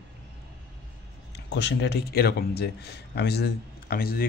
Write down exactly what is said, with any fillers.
কোশ্চেনটা ঠিক এরকম যে আমি যদি আমি যদি